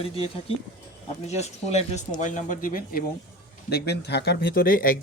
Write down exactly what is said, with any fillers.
দিয়ে থাকি। আপনি just full address, mobile number দিবেন এবং দেখবেন ঢাকার ভেতরে এক